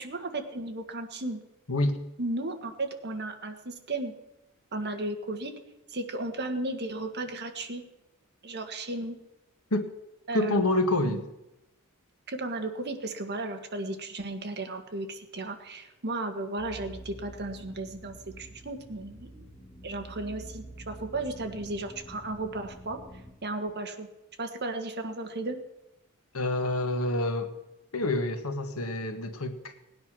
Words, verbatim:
Tu vois, en fait, niveau cantine, Oui, nous, en fait, on a un système pendant le Covid, c'est qu'on peut amener des repas gratuits, genre chez nous, que, que euh, pendant le Covid. que pendant le Covid, parce que voilà, genre, tu vois, les étudiants, ils galèrent un peu, et cetera. Moi, ben, voilà, j'habitais pas dans une résidence étudiante, mais j'en prenais aussi. Tu vois, faut pas juste abuser. Genre, tu prends un repas froid et un repas chaud. Tu vois, c'est quoi la différence entre les deux? Euh, oui, oui, oui, ça, ça c'est des trucs.